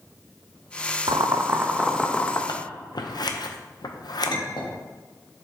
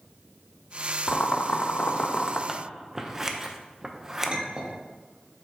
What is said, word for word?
(no speech)